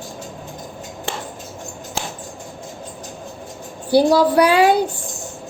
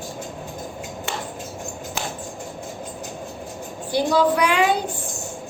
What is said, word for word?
King of Wands.